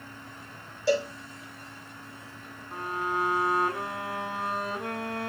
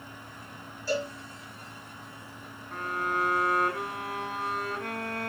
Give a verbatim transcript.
(no speech)